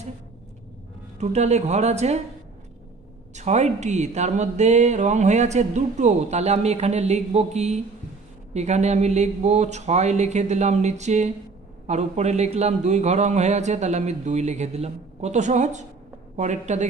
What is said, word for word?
টোটালে ঘর আছে ছয়টি, তার মধ্যে রং হয়ে আছে দুটো। তাহলে আমি এখানে লিখব কি, এখানে আমি লিখব ছয় লিখে দিলাম নিচে, আর উপরে লিখলাম দুই ঘর রং হয়ে আছে, তাহলে আমি দুই লিখে দিলাম। কত সহজ। পরেরটা দেখি।